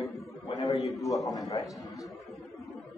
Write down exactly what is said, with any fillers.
whenever you do a comment, right?